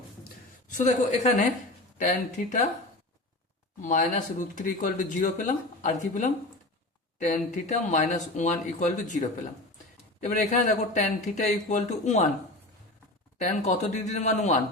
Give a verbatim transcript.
So দেখো এখানে tan theta minus root three equal to zero পেলাম, আর কি পেলাম tan theta minus one equal to zero পেলাম। এবার এখানে দেখো tan theta equal to one, tan কত ডিগ্রির মান ওয়ান,